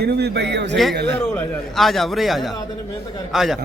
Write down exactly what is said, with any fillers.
ਇਹਨੂੰ ਵੀ ਬਈ ਸਹੀ ਗੱਲ ਆ ਜਾ ਵੀਰੇ ਆ ਜਾ ਆ ਜਾ